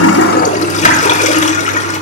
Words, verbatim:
(no speech)